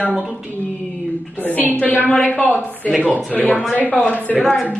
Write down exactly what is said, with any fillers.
Togliamo tutti tutte le Sì, cozze. togliamo le cozze. Le cozze, togliamo le cozze, le però cozze.